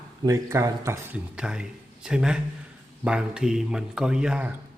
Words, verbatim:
ในการตัดสินใจใช่ไหมบางทีมันก็ยาก